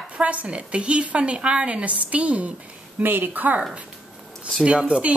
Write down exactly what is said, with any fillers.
Pressing it. The heat from the iron and the steam made it curve. So you steam, got the steam,